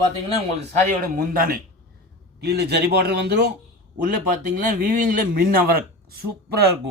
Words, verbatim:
பார்த்தீங்கன்னா உங்களுக்கு சாரியோட முந்தானை கீழே ஜரி பார்டர் வந்துடும். உள்ளே பார்த்தீங்கன்னா வீவிங்கில் மின் அவரக் சூப்பராக இருக்கும்.